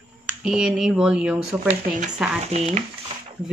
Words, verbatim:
i-enable yung super thanks sa ating